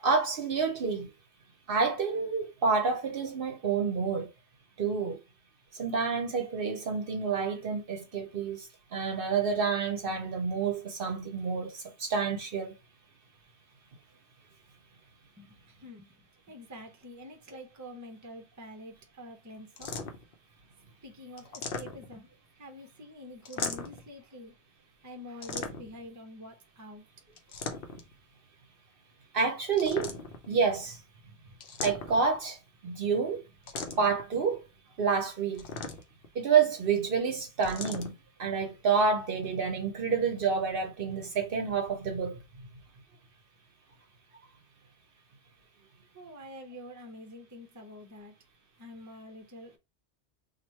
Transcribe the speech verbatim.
Absolutely. I think part of it is my own mood too. Sometimes I crave something light and escapist, and other times I'm in the mood for something more substantial. Hmm. Exactly, and it's like a mental palate uh, cleanser. Speaking of escapism, have you seen any good movies lately? I am always behind on what's out. Actually, yes, I caught Dune Part two last week. It was visually stunning, and I thought they did an incredible job adapting the second half of the book. Oh, I have heard amazing things about that. I'm a little